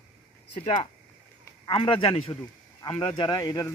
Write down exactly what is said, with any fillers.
সেটা আমরা জানি, শুধু আমরা যারা এটার